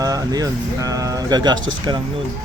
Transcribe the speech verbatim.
Uh, ano yun, uh, gagastos ka lang nun.